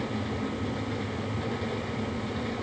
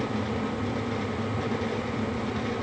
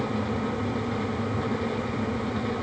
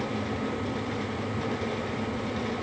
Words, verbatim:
(no speech)